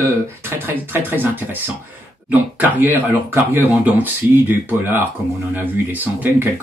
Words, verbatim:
euh, très très très très intéressant. Donc carrière, alors carrière en dents de scie, des polars comme on en a vu des centaines, quelques